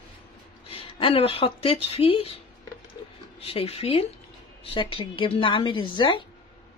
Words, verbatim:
انا حطيت فيه، شايفين شكل الجبنه عامل ازاي؟